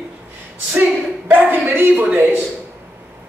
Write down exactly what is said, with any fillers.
See, back in medieval days,